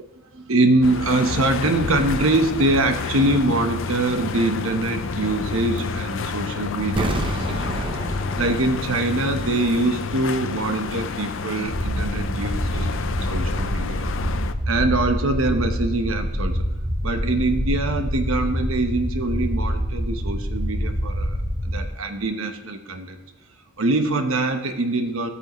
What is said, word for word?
In uh, certain countries, they actually monitor the internet usage and social media usage. Like in China, they used to monitor people internet usage and social media, and also their messaging apps also. But in India, the government agency only monitor the social media for uh, that anti-national contents. Only for that, Indian government